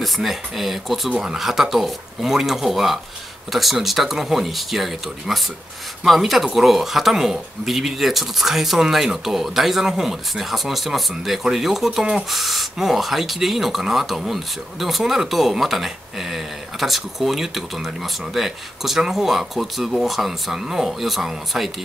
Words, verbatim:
ですね、えー、交通防犯の旗と重りの方は私の自宅の方に引き上げております。まあ見たところ旗もビリビリでちょっと使えそうにないのと台座の方もですね破損してますんで、これ両方とももう廃棄でいいのかなとは思うんですよ。でもそうなるとまたね、えー、新しく購入ってことになりますので、こちらの方は交通防犯さんの予算を割いて